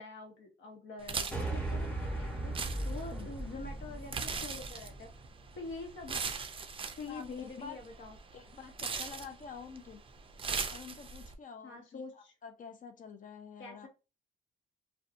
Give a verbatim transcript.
Out आउटलर वो जोमेटो वगैरह follow कर रहे थे, तो यही सब तो ये भेज रही है। बताओ एक बार चक्कर लगा के आओ उनको और उनसे पूछ के आओ हाँ कि सोच आपका कैसा चल रहा है, कैसा